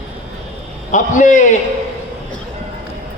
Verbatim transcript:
अपने